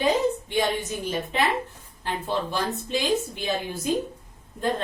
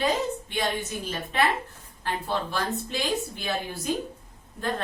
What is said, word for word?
place we are using left hand, and for ones place we are using the right.